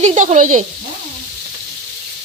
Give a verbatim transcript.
দিক দেখো ওই যে